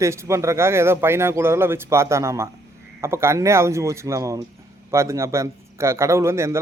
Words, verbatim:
Test பண்ணுறக்காக ஏதோ பைனாகுலரெலாம் வச்சு பார்த்தானாமா. அப்போ கண்ணே அவிஞ்சு போச்சுங்களாமா அவனுக்கு. பார்த்துங்க அப்போ க கடவுள் வந்து எந்த